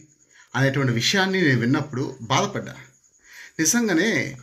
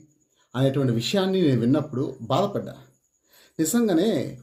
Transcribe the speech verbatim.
అనేటువంటి విషయాన్ని నేను విన్నప్పుడు బాధపడ్డా. నిజంగానే